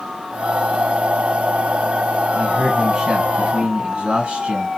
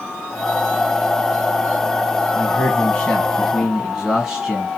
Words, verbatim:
I heard him shout between exhaustion